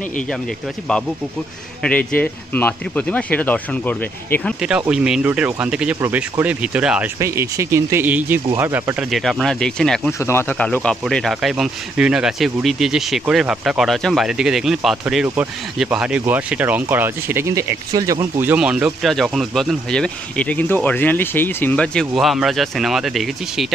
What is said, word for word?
এই যে আমি দেখতে পাচ্ছি বাবু পুকুরের যে মাতৃ প্রতিমা সেটা দর্শন করবে। এখান থেকে ওই মেন রোডের ওখান থেকে যে প্রবেশ করে ভিতরে আসবে, এসে কিন্তু এই যে গুহার ব্যাপারটা যেটা আপনারা দেখছেন এখন শুধুমাত্র কালো কাপড়ে ঢাকা এবং বিভিন্ন গাছের গুঁড়ি দিয়ে যে শেকড়ের ভাবটা করা হচ্ছে, বাইরে দিকে দেখলেন পাথরের উপর যে পাহাড়ের গুহার সেটা রং করা হচ্ছে, সেটা কিন্তু অ্যাকচুয়াল যখন পুজো মণ্ডপটা যখন উদ্বোধন হয়ে যাবে এটা কিন্তু অরিজিনালি সেই সিম্বার যে গুহা আমরা যা সিনেমাতে দেখেছি সেইটা